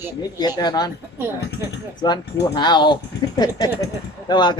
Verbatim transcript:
มีเจ็ดแน่นอนส่วนครูหาเอาแต่ว่า